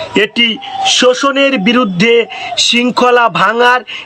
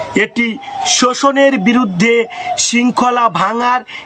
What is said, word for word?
এটি শোষণের বিরুদ্ধে শৃঙ্খলা ভাঙার